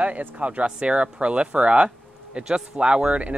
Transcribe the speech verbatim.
It's called Drosera prolifera. It just flowered and